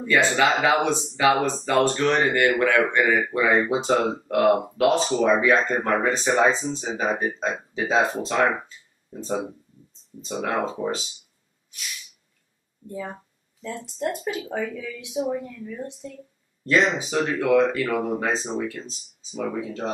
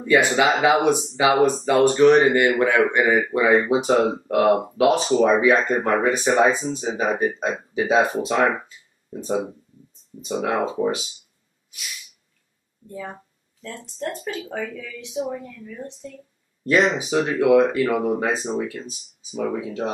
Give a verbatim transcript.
Yeah, so that that was that was that was good. And then when I when I, when I went to uh, law school, I reactivated my real estate license, and I did I did that full time until until now, of course. Yeah, that's that's pretty cool. Are you, are you still working in real estate? Yeah, I still do. Uh, you know, the nights and the weekends. It's my weekend job.